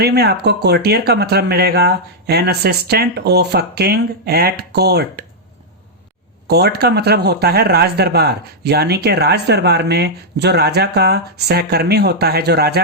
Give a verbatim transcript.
में आपको कोर्टियर का मतलब मिलेगा an assistant of a king at court. Court का मतलब होता है राज दरबार, यानी कि राज दरबार में जो राजा का सहकर्मी होता है, जो राजा